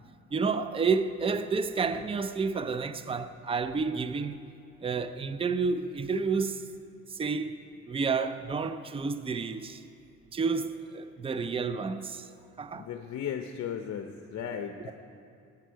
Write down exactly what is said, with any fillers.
You know, if, if this continuously for the next month, I'll be giving uh, interview interviews saying we are don't choose the rich, choose the real ones. The real choices, right?